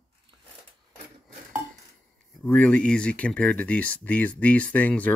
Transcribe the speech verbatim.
Really easy compared to these these these things are